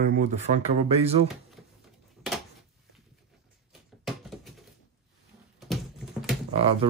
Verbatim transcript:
Remove the front cover bezel. Uh, the